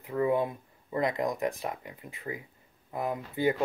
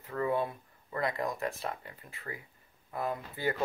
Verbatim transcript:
through them. We're not going to let that stop infantry. Um, vehicle